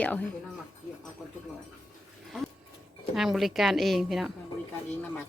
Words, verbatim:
เกี่ยวให้งานบริการเองพี่น้องบริการเองนะหมัก